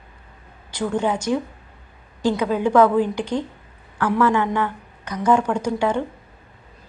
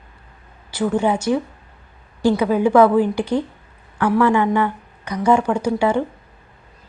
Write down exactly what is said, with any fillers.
చూడు రాజీవ్, ఇంక వెళ్ళు బాబు ఇంటికి. అమ్మా నాన్న కంగారు పడుతుంటారు.